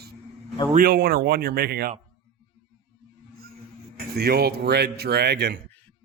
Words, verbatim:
A real one or one you're making up? The old red dragon.